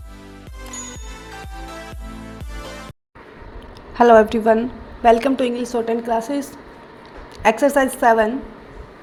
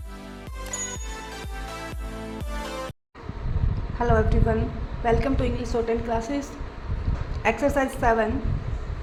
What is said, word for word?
Hello everyone, welcome to English Shorthand classes. Exercise seven.